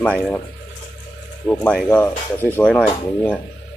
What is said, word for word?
ใหม่นะครับลูกใหม่ก็จะสวยๆหน่อยอย่างเงี้ย